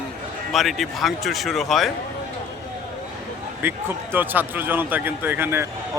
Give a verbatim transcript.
বাড়িটি ভাঙচুর শুরু হয়। বিক্ষুব্ধ ছাত্র জনতা কিন্তু এখানে